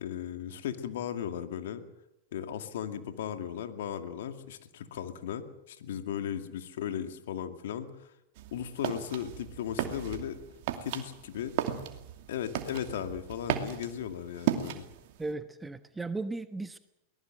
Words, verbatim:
Ee, sürekli bağırıyorlar böyle. Ee, aslan gibi bağırıyorlar, bağırıyorlar. İşte Türk halkına, işte biz böyleyiz, biz şöyleyiz falan filan. Uluslararası diplomaside böyle kedicik gibi evet, evet abi falan diye geziyorlar yani böyle. Evet, evet. Ya bu bir bir